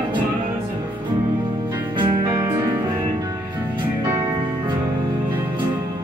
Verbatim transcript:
(no speech)